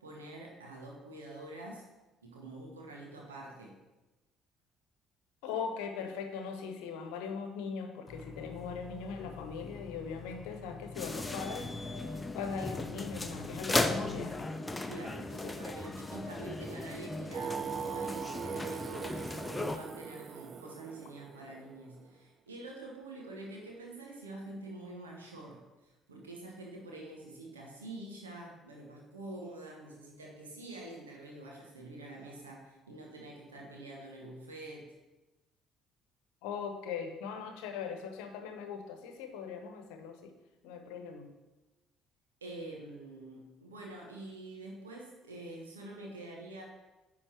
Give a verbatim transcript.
poner a dos cuidadoras y como un corralito aparte. Ok, perfecto, no, sí, sí, van varios niños, porque sí tenemos varios niños en la familia y obviamente, sabes que si va a tocar, van a ir los niños, a la noche. Y el otro público en el que hay que pensar es si va gente muy mayor, porque esa gente por ahí necesita silla, ver más cómoda, necesita que sí alguien tal vez le vaya a servir a la mesa y no tener que estar peleando en el buffet. Ok, no, no, chévere, esa opción también me gusta. Sí, sí, podríamos hacerlo así, no hay problema. Em, bueno, y después eh, solo me quedaría